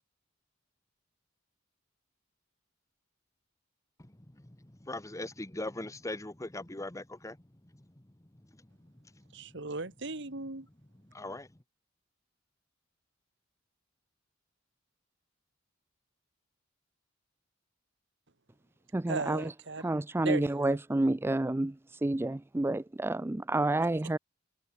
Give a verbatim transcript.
Prophet S D, govern the stage real quick. I'll be right back, okay? Sure thing. All right. Okay, I Uh, was okay. I was trying to There get you away go. from me, um, C J, but um, I, I ain't heard.